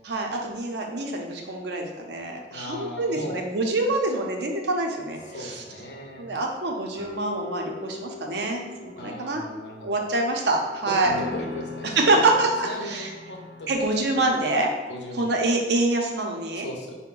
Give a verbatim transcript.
はい、あとニーサニーサにぶち込むぐらいですかね。半ああ、分ですもんね、もうごじゅうまんですもんね、全然足んないですよね。そうですね。ので、あとはごじゅうまんを、ま、旅行しますかね。そんくらいかな。ああ、なるほど。終わっちゃいました。ごはい。観光旅行ですね、それは。ちなみにもっとえ、ごじゅうまんで？こんな、え円安なのに？そうっすよ。